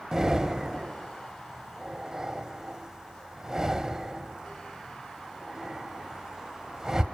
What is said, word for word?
(no speech)